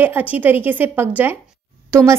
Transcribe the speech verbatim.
अच्छी तरीके से पक जाए। तो